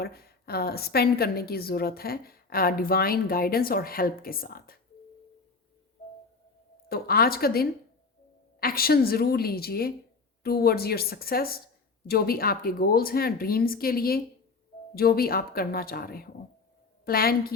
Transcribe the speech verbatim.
Spend uh, करने की ज़रूरत है डिवाइन uh, गाइडेंस और हेल्प के साथ। तो आज का दिन एक्शन ज़रूर लीजिए टूवर्ड्स योर सक्सेस, जो भी आपके गोल्स हैं, ड्रीम्स के लिए जो भी आप करना चाह रहे हो, प्लान की